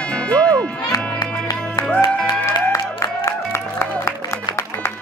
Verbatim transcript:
Woo!